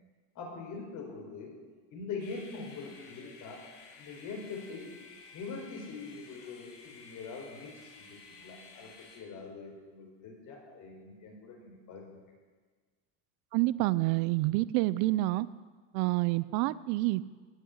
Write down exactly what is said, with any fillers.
அப்படி இருக்கிற பொழுது இந்த ஏக்கம் உங்களுக்கு இருந்தால் இந்த ஏக்கத்தை நிவர்த்தி செய்து கொள்வதற்கு நீங்க ஏதாவது முயற்சி செஞ்சிருக்கீங்களா? அதை பத்தி ஏதாவது உங்களுக்கு தெரிஞ்சா அதை என் கூட நீங்க பகிர்ந்துக்க. கண்டிப்பாங்க. எங்க வீட்ல எப்படின்னா, ஆ என் பாட்டி